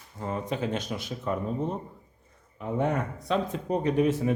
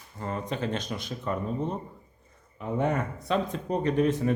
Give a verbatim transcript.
Це, звісно, шикарно було. Але сам ципок, я дивився, не